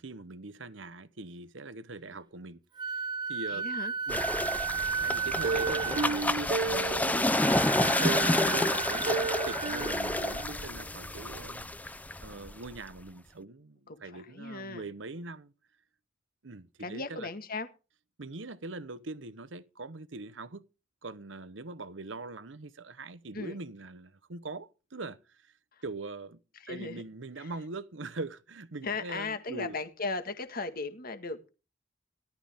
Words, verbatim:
khi mà mình đi xa nhà ấy thì sẽ là cái thời đại học của mình. Thì, Vậy ờ đó hả? ừm, tại vì cái thời đấy ấy thì mình đi xa nhà thì mình phải chuyển tỉnh ra mình sống, bước chân ra khỏi cái, ờ, ngôi nhà mà mình sống Cũng phải đến, phải ơ, ha. mười mấy năm. Ừm, thì Cảm đấy giác sẽ của là bạn sao? mình nghĩ là cái lần đầu tiên thì nó sẽ có một cái gì đấy háo hức, còn, ờ, nếu mà bảo về lo lắng hay sợ hãi thì đối với Ừm. mình là là không có. Tức là, kiểu, ờ, tại vì mình mình đã mong ước mình Ha, sẽ, ơ à, tức là ừ. bạn chờ tới cái thời điểm mà được